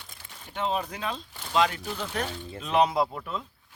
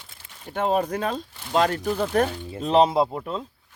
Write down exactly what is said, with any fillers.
এটা অরিজিনাল বাড়ি টু জাতের লম্বা পটল।